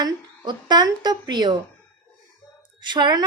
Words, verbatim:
অত্যন্ত প্রিয়। শরণ